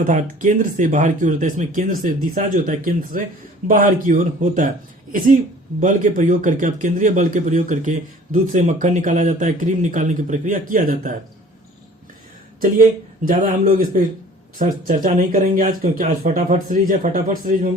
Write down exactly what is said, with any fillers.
अर्थात केंद्र से बाहर की ओर होता है। इसमें केंद्र से दिशा जो होता है केंद्र से बाहर की ओर होता है। इसी बल के प्रयोग करके अब केंद्रीय बल के प्रयोग करके दूध से मक्खन निकाला जाता है, क्रीम निकालने की प्रक्रिया किया जाता है। चलिए ज्यादा हम लोग इस पे चर्चा नहीं करेंगे आज, क्योंकि आज फटाफट सीरीज है। फटाफट सीरीज में